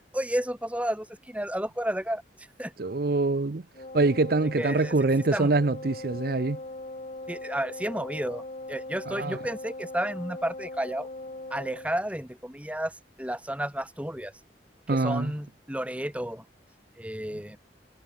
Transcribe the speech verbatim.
Oye, eso pasó a dos esquinas, a dos cuadras de acá. Tú- Oye, ¿qué tan, Así qué tan que sí, sí recurrentes son está, las noticias de ahí? sí, a ver, sí he movido. Yo, yo estoy, yo Ah, pensé que estaba en una parte de Callao, alejada de, entre comillas, las zonas más turbias, que ah, son Loreto, eh,